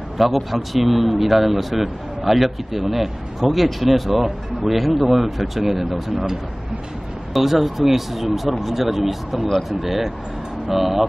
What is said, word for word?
라고 방침이라는 것을 알렸기 때문에 거기에 준해서 우리의 행동을 결정해야 된다고 생각합니다. 의사소통에 있어서 좀 서로 문제가 좀 있었던 것 같은데 어,